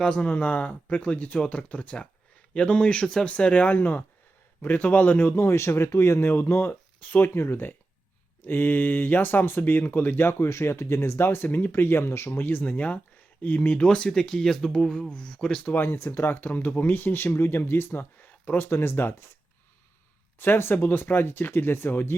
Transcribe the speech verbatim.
показано на прикладі цього тракторця. Я думаю, що це все реально врятувало не одного і ще врятує не одну сотню людей. І я сам собі інколи дякую, що я тоді не здався. Мені приємно, що мої знання і мій досвід, який я здобув в користуванні цим трактором, допоміг іншим людям дійсно просто не здатися. Це все було справді тільки для цього.